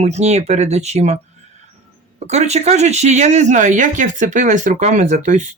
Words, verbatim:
мутніє перед очима. Коротше кажучи, я не знаю, як я вцепилась руками за той стул.